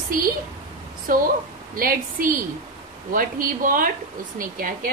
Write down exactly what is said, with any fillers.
See, so let's see what he bought. उसने क्या क्या